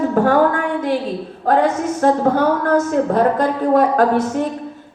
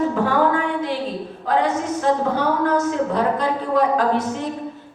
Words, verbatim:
भावनाएं देगी और ऐसी सद्भावना से भर कर के वह अभिषेक